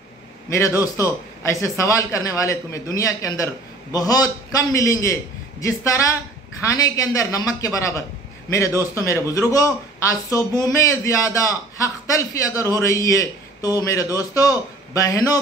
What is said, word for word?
मेरे दोस्तों, ऐसे सवाल करने वाले तुम्हें दुनिया के अंदर बहुत कम मिलेंगे, जिस तरह खाने के अंदर नमक के बराबर। मेरे दोस्तों, मेरे बुजुर्गों, असोबों में ज़्यादा हक तलफी अगर हो रही है तो मेरे दोस्तों बहनों